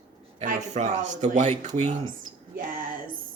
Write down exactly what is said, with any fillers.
Emma Frost, the White Queen. Frost. Yes.